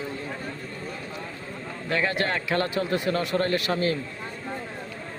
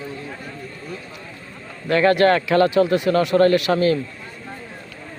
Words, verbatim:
দেখা যাক, খেলা চলতেছে নওশর আলীর শামীম।